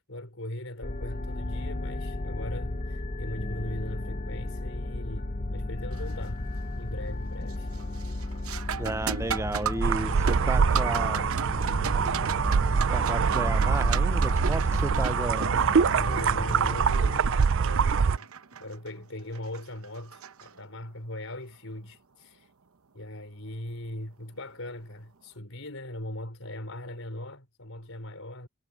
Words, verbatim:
Agora correr, né? Tava correndo todo dia, mas agora dei uma diminuída na frequência e... Mas pretendo voltar. Em breve, em breve. Ah, legal. E você tá com a... Tá com a Yamaha ainda? Que moto você tá agora? Agora eu peguei uma outra moto da marca Royal Enfield. E aí, muito bacana, cara. Subi, né? Era uma moto, a Yamaha era menor, essa moto já é maior.